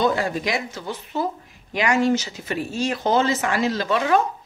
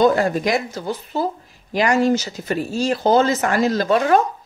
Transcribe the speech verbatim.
رائع بجد. بصوا يعني مش هتفرقيه خالص عن اللي بره.